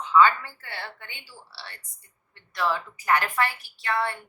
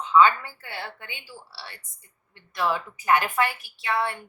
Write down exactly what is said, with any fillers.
hard में करें तो इट्स विद टू क्लैरिफाई कि क्या इन